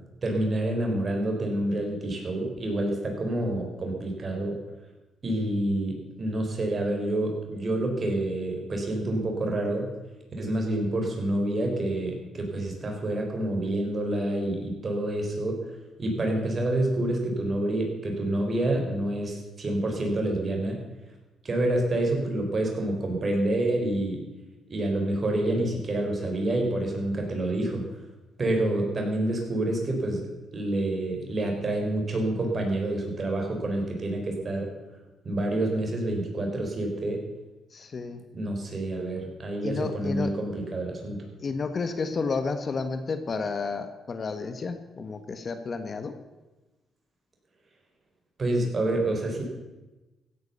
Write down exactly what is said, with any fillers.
terminar enamorándote en un reality show, igual está como complicado y no sé, a ver, yo, yo lo que pues siento un poco raro es más bien por su novia que, que pues está afuera como viéndola y, y todo eso. Y para empezar descubres que tu novia, que tu novia no es cien por ciento lesbiana, que a ver, hasta eso pues lo puedes como comprender y, y a lo mejor ella ni siquiera lo sabía y por eso nunca te lo dijo. Pero también descubres que pues le, le atrae mucho un compañero de su trabajo con el que tiene que estar varios meses veinticuatro siete. Sí. No sé, a ver, ahí ¿Y ya se no, pone y muy no, complicado el asunto. y no crees que esto lo hagan solamente para, para la audiencia? Como que sea planeado. Pues, a ver, o sea, sí,